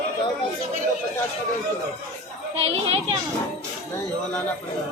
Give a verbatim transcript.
पचास का किलो। थैली है क्या? नहीं, वो लाना पड़ेगा।